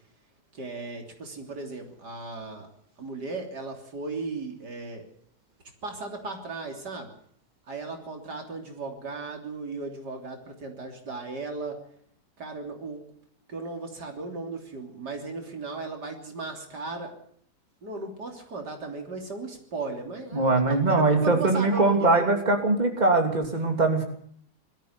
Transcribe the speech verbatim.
Que é, tipo assim, por exemplo, a, a mulher, ela foi é, tipo, passada para trás, sabe? Aí ela contrata um advogado e o advogado para tentar ajudar ela. Cara, o que eu não vou saber o nome do filme, mas aí no final ela vai desmascarar. Não, não posso contar também que vai ser um spoiler, mas... Ué, mas não, aí se você não me contar aí vai ficar complicado, que você não tá me